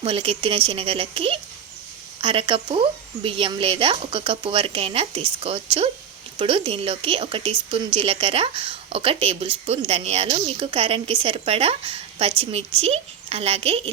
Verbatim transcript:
మొలకెత్తిన శనగలకి అరకప్పు బియ్యం లేదా ఒక కప్పు వరకైనా తీసుకోవచ్చు. ఇప్పుడు దీనిలోకి ఒక టీ స్పూన్ జీలకర్ర, ఒక టేబుల్ స్పూన్ ధనియాలు, మీకు కారానికి సరిపడా పచ్చిమిర్చి, అలాగే